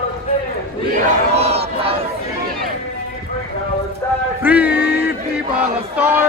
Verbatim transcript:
We are all Palestinians. Free Palestine.